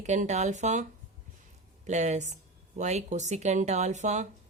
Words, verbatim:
secant alpha plus y cosecant alpha